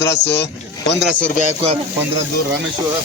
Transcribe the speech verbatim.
पंद्रह सौ पंद्रह सौ रुपया पंद्रह दो रामेश्वर